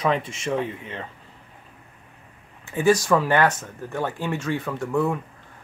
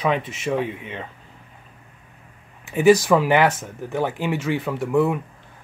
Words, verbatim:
trying to show you here. It is from NASA. They're like imagery from the moon.